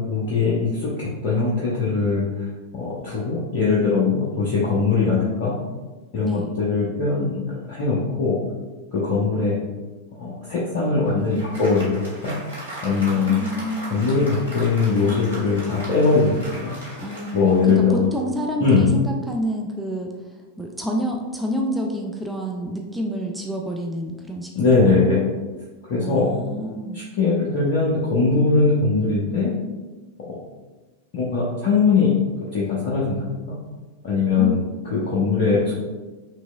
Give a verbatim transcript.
거기에 익숙했던 형태들을 어 두고 예를 들어 뭐 도시의 건물이라든가 이런 것들을 표현해 놓고 그 건물의 어 색상을 완전히 바꿔 버린다든가 아니면 건물이 갖고 있는 요소들을 다 빼버린다든가 뭐 예를 그러니까 들어 보통 사람들이 음. 생각하는 그 뭐 전형 전형적인 그런 느낌을 지워버리는 그런 식인가요? 네네네. 그래서 아. 쉽게 예를 들면 건물은 건물인데 어 뭔가 창문이 갑자기 다 사라진다든가 아니면 그 건물의 수